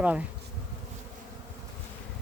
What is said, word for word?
Правильно.